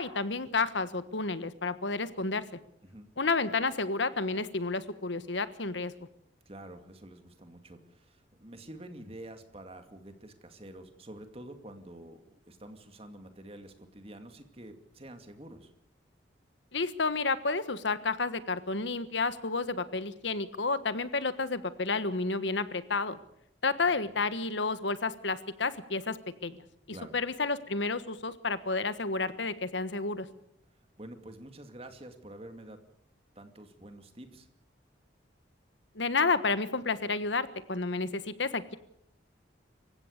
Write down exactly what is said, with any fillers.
y también cajas o túneles para poder esconderse. Ujú. Una ventana segura también estimula su curiosidad sin riesgo. Claro, eso les gusta mucho. Me sirven ideas para juguetes caseros, sobre todo cuando estamos usando materiales cotidianos y que sean seguros. Listo, mira, puedes usar cajas de cartón limpias, tubos de papel higiénico o también pelotas de papel aluminio bien apretado. Trata de evitar hilos, bolsas plásticas y piezas pequeñas. Y Claro. supervisa los primeros usos para poder asegurarte de que sean seguros. Bueno, pues muchas gracias por haberme dado tantos buenos tips. De nada, para mí fue un placer ayudarte. Cuando me necesites, aquí